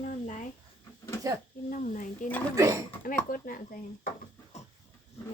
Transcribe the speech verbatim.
นอนได้กินนมหน่อยกินนมหน่อยแม่กดหน้าใส่